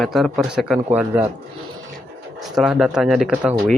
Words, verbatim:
meter per second kuadrat. Setelah datanya diketahui,